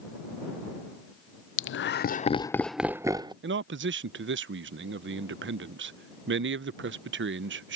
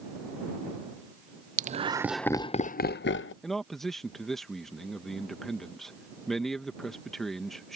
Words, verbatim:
In opposition to this reasoning of the Independents, many of the Presbyterians